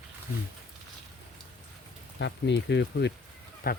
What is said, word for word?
ครับนี่คือพืชผัก